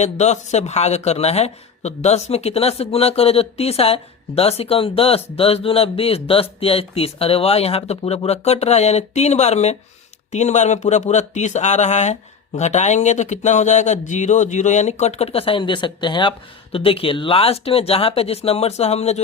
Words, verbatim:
दस से भाग करना है, तो दस में कितना से गुना करे जो तीस आए, दस इकम दस, दस दूना बीस, दस तिया तीस। अरे वाह, यहाँ पे तो पूरा पूरा कट रहा है, यानी तीन बार में तीन बार में पूरा पूरा तीस आ रहा है। घटाएंगे तो कितना हो जाएगा, जीरो जीरो, यानी कट कट का साइन दे सकते हैं आप। तो देखिए लास्ट में जहाँ पे जिस नंबर से हमने जो